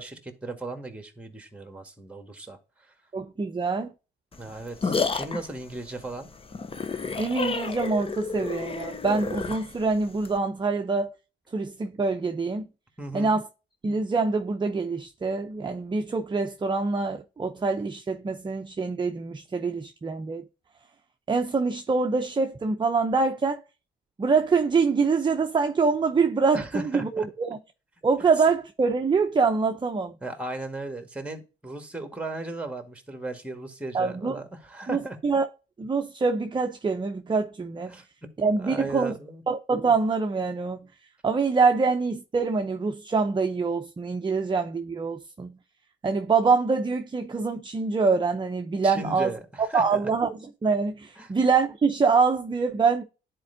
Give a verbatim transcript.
şirketlere falan da geçmeyi düşünüyorum aslında olursa. Çok güzel. Ya evet. Senin nasıl İngilizce falan? Benim İngilizcem orta seviye ya. Ben uzun süre hani burada Antalya'da turistik bölgedeyim. Hı hı. Hani aslında İngilizcem de burada gelişti. Yani birçok restoranla otel işletmesinin şeyindeydim, müşteri ilişkilerindeydim. En son işte orada şeftim falan derken bırakınca İngilizce de sanki onunla bir bıraktım gibi oldu. O kadar köreliyor ki anlatamam. E, aynen öyle. Senin Rusya, Ukraynaca da varmıştır belki Yani Rusyaca Ru- falan. Rusça, Rusça birkaç kelime, birkaç cümle. Yani biri konuşsa Aynen. pat pat anlarım yani o. Ama ileride yani isterim hani Rusçam da iyi olsun, İngilizcem de iyi olsun. Hani babam da diyor ki kızım Çince öğren. Hani bilen az Çince. ama Allah aşkına yani bilen kişi az diye ben